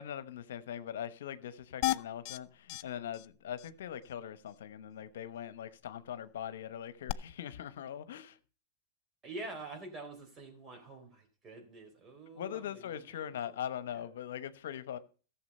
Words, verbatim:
ended up in the same thing, but uh, she like disrespected an elephant, and then uh, I think they like killed her or something, and then like they went and like stomped on her body at her like her funeral. Yeah, I think that was the same one. Oh my goodness. Oh, Whether that story is true or not, I don't know, but like it's pretty fun.